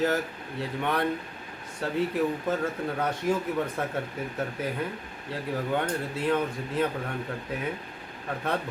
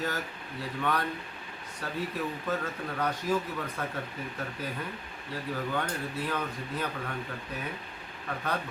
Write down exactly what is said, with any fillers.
यजमान सभी के ऊपर रत्न राशियों की वर्षा करते करते हैं। यज्ञ भगवान रिद्धियाँ और सिद्धियाँ प्रदान करते हैं, अर्थात